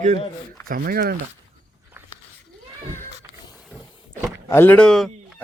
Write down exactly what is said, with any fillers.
സമയം കളയണ്ട. അല്ലടോ